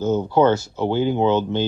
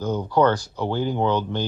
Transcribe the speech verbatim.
Though, of course, a waiting world may